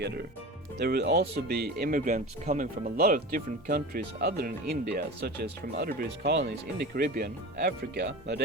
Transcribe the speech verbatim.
together. There will also be immigrants coming from a lot of different countries other than India, such as from other British colonies in the Caribbean, Africa, Madeira,